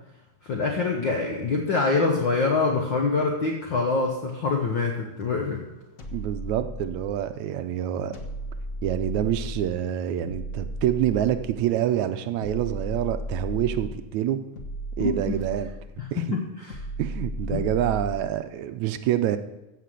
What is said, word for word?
في الاخر جا- جبت عيلة صغيرة بخنجر تيك، خلاص الحرب ماتت وقفت. بالظبط، اللي هو يعني هو يعني ده مش آه، يعني انت بتبني بقالك كتير قوي علشان عيلة صغيرة تهوشه وتقتله؟ ايه ده يا جدعان؟ ده يا جدع، مش كده.